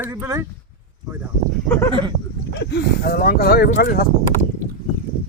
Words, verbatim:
দিবে নাই ওই দাও আর লঙ্কা দাও এরকম খালি ভাজবো